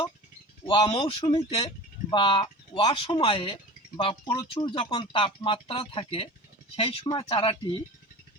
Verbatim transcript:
অমৌসুমিতে বা অসময়ে বা প্রচুর যখন তাপমাত্রা থাকে সেই সময় চারাটি